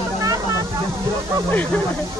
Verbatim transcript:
pertama.